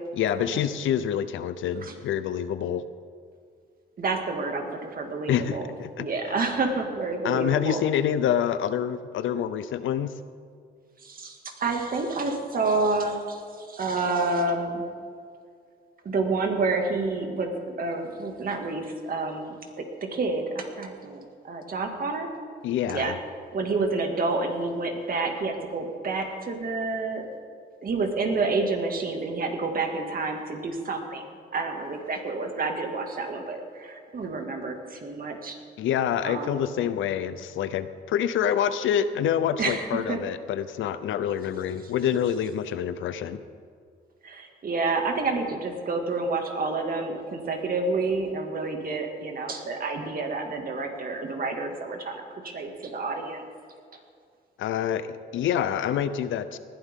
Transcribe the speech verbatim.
Yeah, but she's she is really talented, very believable. That's the word I'm looking for, believable. Yeah. Very believable. Um, have you seen any of the other other more recent ones? I think I saw um, the one where he was uh, not Reese, um, the, the kid, uh, John Connor. Yeah. Yeah. When he was an adult and he went back, he had to go back to the. He was in the Age of Machines and he had to go back in time to do something. I don't know exactly what it was, but I did watch that one, but I don't remember too much. Yeah, I feel the same way. It's like, I'm pretty sure I watched it. I know I watched like part of it, but it's not not really remembering. It didn't really leave much of an impression. Yeah, I think I need to just go through and watch all of them consecutively and really get, you know, the idea that the director or the writers that we're trying to portray to the audience. Uh, yeah, I might do that